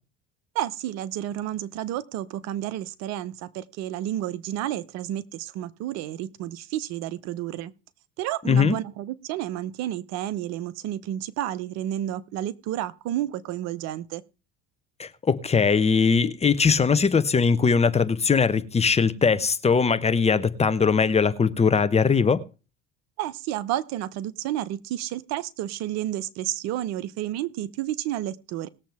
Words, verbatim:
Beh sì, leggere un romanzo tradotto può cambiare l'esperienza perché la lingua originale trasmette sfumature e ritmo difficili da riprodurre. Però una Mhm. buona traduzione mantiene i temi e le emozioni principali, rendendo la lettura comunque coinvolgente. Ok, e ci sono situazioni in cui una traduzione arricchisce il testo, magari adattandolo meglio alla cultura di arrivo? Eh sì, a volte una traduzione arricchisce il testo scegliendo espressioni o riferimenti più vicini al lettore.